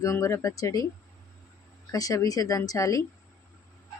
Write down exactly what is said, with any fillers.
గోంగూర పచ్చడి, కషబీస దంచాలి,